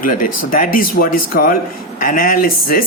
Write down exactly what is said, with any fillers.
So that is what is called analysis